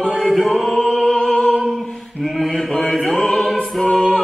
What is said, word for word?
Пойдем, мы пойдем скоро.